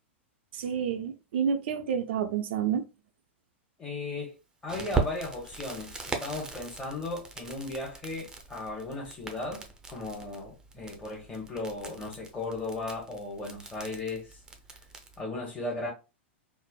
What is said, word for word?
Sí, ¿y no qué usted estaba pensando? Eh, había varias opciones. Estábamos pensando en un viaje a alguna ciudad, como eh, por ejemplo, no sé, Córdoba o Buenos Aires, alguna ciudad grande.